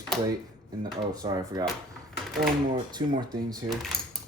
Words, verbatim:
plate. And the, oh, sorry, I forgot. One more, two more things here.